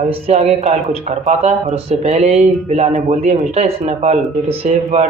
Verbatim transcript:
अब इससे आगे कायल कुछ कर पाता और उससे पहले ही बिला ने बोल दिया मिस्टर स्नफल एक सेफ वर्ड